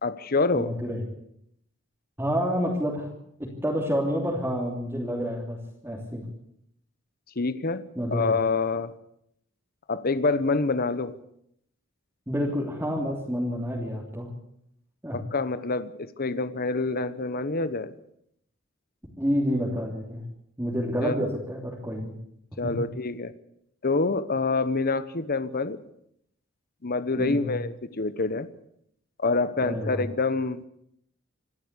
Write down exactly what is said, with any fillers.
आप श्योर हो? हाँ मतलब इतना तो श्योर नहीं हो, पर हाँ मुझे लग रहा है बस ऐसे ही। ठीक है, आ, आप एक बार मन बना लो। बिल्कुल हाँ, बस मन बना लिया तो। पक्का? मतलब इसको एकदम फाइनल आंसर मान लिया जाए? जी जी बता दीजिए, मुझे गलत भी हो सकता है पर कोई नहीं। चलो ठीक है, तो आ, मीनाक्षी टेम्पल मदुरई में सिचुएटेड है, और आपका आंसर एकदम